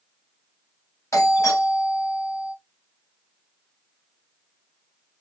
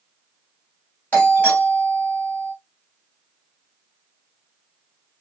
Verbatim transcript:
(no speech)